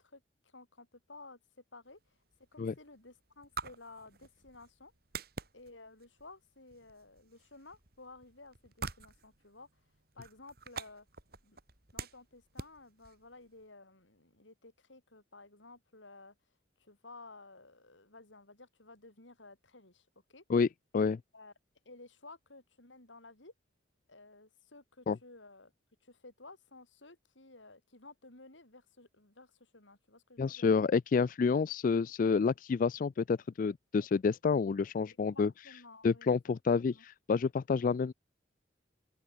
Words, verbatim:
truc qu'on qu'on peut pas séparer. C'est comme Ouais. si le destin, c'est la destination. Et euh, le choix, c'est euh, le chemin pour arriver à cette destination, tu vois. Par exemple, euh, dans ton destin, euh, ben, voilà, il est, euh, il est écrit que, par exemple, euh, tu vas, euh, vas-y, on va dire, tu vas devenir euh, très riche, ok? Oui, ouais. Euh, et les choix que tu mènes dans la vie, euh, ceux que Bon. tu, euh, que tu fais toi, sont ceux qui, euh, qui vont te mener vers ce, vers ce chemin. Tu vois ce que je Bien veux dire? sûr, et qui influence euh, ce- l'activation peut-être de, de ce destin ou le changement de, Exactement, de oui, plan pour ta vie. exactement. Bah, je partage la même